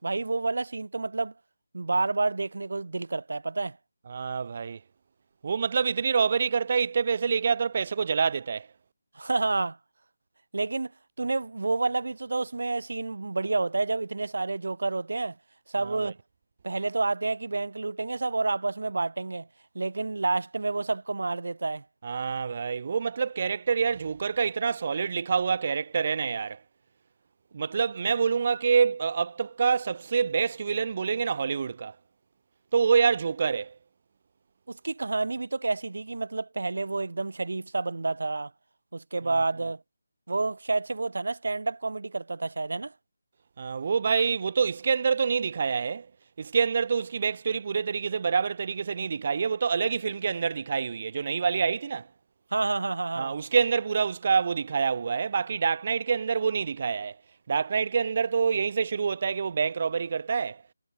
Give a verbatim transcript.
भाई वो वाला सीन तो मतलब बार बार देखने को दिल करता है, पता है। हाँ भाई, वो मतलब इतनी रॉबरी करता है, इतने पैसे लेके आता है और पैसे को जला देता है। हाँ, लेकिन तूने वो वाला भी तो, तो उसमें सीन बढ़िया होता है जब इतने सारे जोकर होते हैं सब। हाँ भाई। पहले तो आते हैं कि बैंक लूटेंगे सब और आपस में बांटेंगे, लेकिन लास्ट में वो सबको मार देता है। हाँ भाई, वो मतलब कैरेक्टर यार, जोकर का इतना सॉलिड लिखा हुआ कैरेक्टर है ना यार। मतलब मैं बोलूँगा कि अब तक का सबसे बेस्ट विलन बोलेंगे ना हॉलीवुड का, तो वो यार जोकर है। उसकी कहानी भी तो कैसी थी कि मतलब पहले वो एकदम शरीफ सा बंदा था, उसके बाद हम्म। वो शायद से वो था ना, स्टैंड अप कॉमेडी करता था शायद, है ना। हाँ, वो भाई वो तो इसके अंदर तो नहीं दिखाया है। इसके अंदर तो उसकी बैक स्टोरी पूरे तरीके से बराबर तरीके से नहीं दिखाई है, वो तो अलग ही फिल्म के अंदर दिखाई हुई है, जो नई वाली आई थी ना। हाँ हाँ हाँ हाँ हाँ, हाँ। उसके अंदर पूरा उसका वो दिखाया हुआ है, बाकी डार्क नाइट के अंदर वो नहीं दिखाया है। डार्क नाइट के अंदर तो यहीं से शुरू होता है कि वो बैंक रॉबरी करता है,